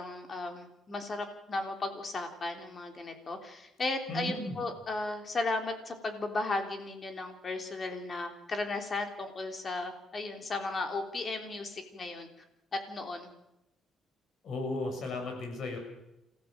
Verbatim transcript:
um, masarap na mapag-usapan yung mga ganito. At ayun Mm. po, ah, salamat sa pagbabahagi ninyo ng personal na karanasan tungkol sa ayun, sa mga O P M music ngayon at noon. Oo, salamat din sa'yo.